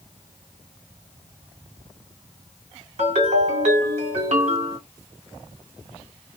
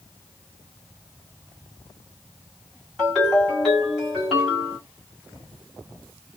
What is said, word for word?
(no speech)